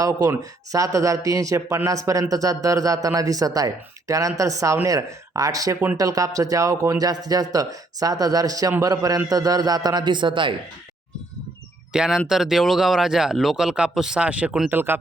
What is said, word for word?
कोण सात हजार तीनशे पन्नासपर्यंतचा दर जाताना दिसत आहे। त्यानंतर सावनेर आठशे क्विंटल कापसाची आवक होऊन जास्तीत जास्त सात हजार शंभरपर्यंत दर जाताना दिसत आहे। त्यानंतर देऊळगाव राजा लोकल कापूस सहाशे क्विंटल काप